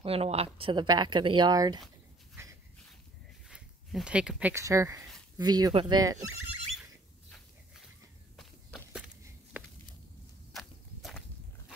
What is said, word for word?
I'm going to walk to the back of the yard and take a picture view of it.